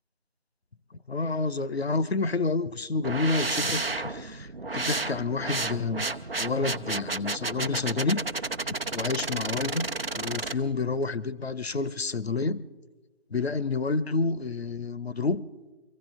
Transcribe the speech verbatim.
اه اه زر... يعني هو فيلم حلو قوي وقصته جميله وبتشدك. بتحكي عن واحد آه، ولد يعني ص- راجل صيدلي وعايش مع والده. وفي يوم بيروح البيت بعد الشغل في الصيدليه، بيلاقي ان والده آه، مضروب